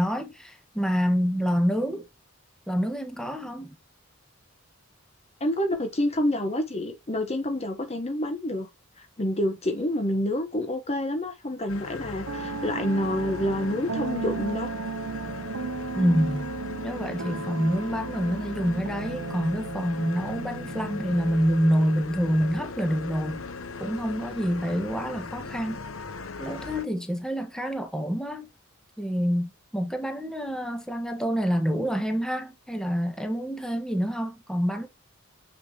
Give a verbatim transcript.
nói mà lò nướng, lò nướng em có không? Em có nồi chiên không dầu á chị, nồi chiên không dầu có thể nướng bánh được. Mình điều chỉnh mà mình nướng cũng ok lắm á, không cần phải là loại nồi lò nướng thông dụng đâu. Ừ. Nếu vậy thì phần nướng bánh mình có thể dùng cái đấy, còn cái phần nấu bánh flan thì là mình dùng nồi bình thường mình hấp là được rồi, cũng không có gì phải quá là khó khăn. Nếu thế thì chị thấy là khá là ổn á. Thì một cái bánh uh, flan gato này là đủ rồi em ha, hay là em muốn thêm gì nữa không? Còn bánh